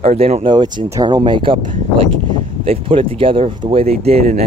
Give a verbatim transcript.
or they don't know it's internal makeup. Like, they've put it together the way they did, and